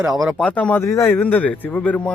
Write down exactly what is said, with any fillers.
அவரை பார்த்த மாதிரி தான் இருந்தது சிவபெருமான்.